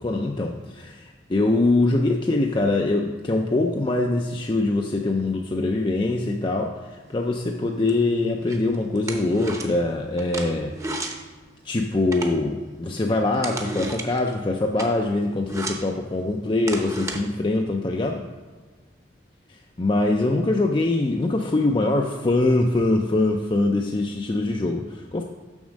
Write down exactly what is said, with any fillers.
Conan, então. Eu joguei aquele, cara, eu, que é um pouco mais nesse estilo de você ter um mundo de sobrevivência e tal, pra você poder aprender uma coisa ou outra. É, tipo, você vai lá, comprar sua casa, comprar sua base, de vez em quando você topa com algum player, vocês se enfrentam, tá ligado? Mas eu nunca joguei, nunca fui o maior fã, fã, fã, fã desse estilo de jogo.